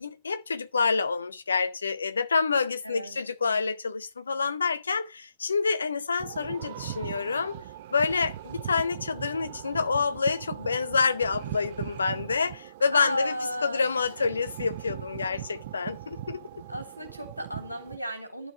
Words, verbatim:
İn hep çocuklarla olmuş gerçi. Eee, deprem bölgesindeki Evet. çocuklarla çalıştım falan derken şimdi, hani, sen sorunca düşünüyorum. Böyle bir tane çadırın içinde o ablaya çok benzer bir ablaydım ben de ve ben de bir A! psikodrama atölyesi yapıyordum gerçekten. Aslında çok da anlamlı, yani, onu